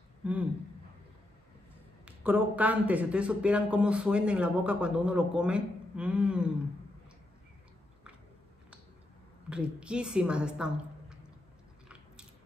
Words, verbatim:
Mm. Crocante, si ustedes supieran cómo suena en la boca cuando uno lo come. Mm. Riquísimas están.